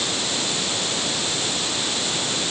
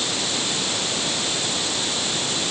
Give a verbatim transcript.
(no speech)